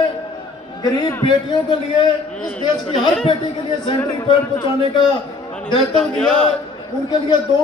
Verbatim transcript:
गरीब बेटियों के लिए, इस देश की हर बेटी के लिए सैनिटरी पैड पहुंचाने का दायित्व दिया। उनके लिए दो